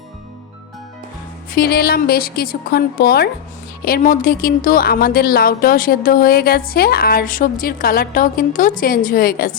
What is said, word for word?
ফিরে এলাম বেশ কিছুক্ষণ পর। এর মধ্যে কিন্তু আমাদের লাউটাও সেদ্ধ হয়ে গেছে আর সবজির কালারটাও কিন্তু চেঞ্জ হয়ে গেছে।